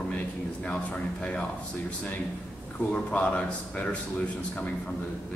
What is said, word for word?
we're making is now starting to pay off. So you're seeing cooler products, better solutions coming from the, the